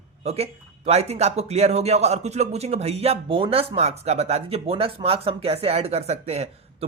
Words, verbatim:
Okay, तो I think आपको clear हो गया होगा। और कुछ लोग पूछेंगे भैया बोनस मार्क्स का बता दीजिए, बोनस मार्क्स हम कैसे ऐड कर सकते हैं। तो